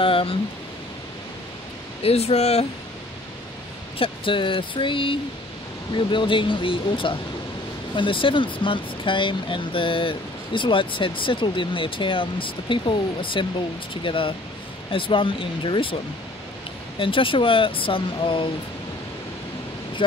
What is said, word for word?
Um, Ezra chapter three, rebuilding the altar. When the seventh month came and the Israelites had settled in their towns, the people assembled together as one in Jerusalem. And Joshua, son of